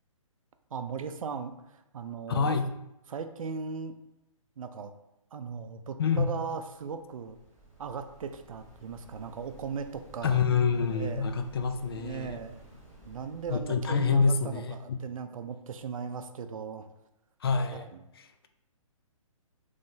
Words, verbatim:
あ、森さん、あの、はい。最近、なんか、あの、物価うん。がすごく上がってきたって言いますか、なんかお米とうーか、ん、上がえってますーねね。え、なんであんな本当に大変で急に上がったのすね。かってなんか思ってしまいますけど、はい。